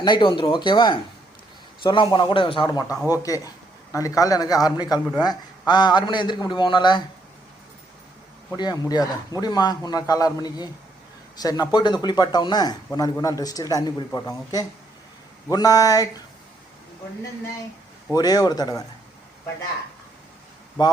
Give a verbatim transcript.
Night வந்துடும். ஓகேவா? சொல்லாமல் போனால் கூட சாப்பிட மாட்டான். ஓகே, நாளைக்கு காலையில் எனக்கு ஆறு மணிக்கு கிளம்பிடுவேன். ஆறு மணி எந்திரிக்க முடியுமா உன்னால்? முடியும் முடியாத முடியுமா உன்னால் காலை ஆறு மணிக்கு? சரி, நான் போய்ட்டு வந்து குளிப்பாட்டோன்னே ஒரு நாளைக்கு ஒரு நாள் ரெஸ்ட் எடுத்து அன்னி குளிப்பாட்டோம். Okay, good night. ஒரே ஒரு தடவை